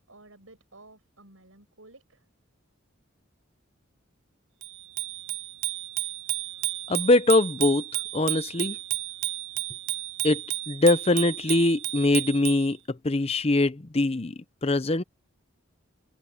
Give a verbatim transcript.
or a bit of a melancholic? A bit of both, honestly. It definitely made me appreciate the present,